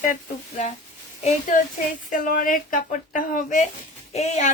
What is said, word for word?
একটা টুকরা। এইটা হচ্ছে সালোয়ারের কাপড়টা হবে এই